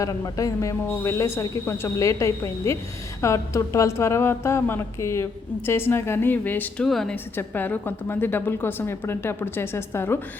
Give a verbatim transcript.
అనమాట. ఇది మేము వెళ్ళేసరికి కొంచెం లేట్ అయిపోయింది. ట్వెల్వ్ తర్వాత మనకి చేసినా కానీ వేస్ట్ అనేసి చెప్పారు. కొంతమంది డబ్బుల కోసం ఎప్పుడంటే అప్పుడు చేసేస్తారు.